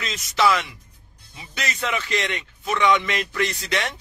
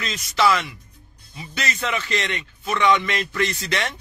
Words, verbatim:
u staan. Deze regering, vooral mijn president,